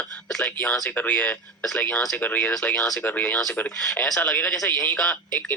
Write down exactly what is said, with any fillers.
just like यहाँ से कर रही है, जस्ट लाइक यहाँ से कर रही है, जस्ट लाइक यहाँ से कर रही है, यहाँ से कर रही है, ऐसा लगेगा जैसे यहीं का एक